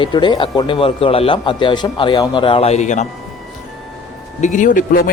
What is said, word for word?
Day to day accounting വർക്കുകളെല്ലാം അത്യാവശ്യം അറിയാവുന്ന ഒരാളായിരിക്കണം. ഡിഗ്രിയോ ഡിപ്ലോമയോ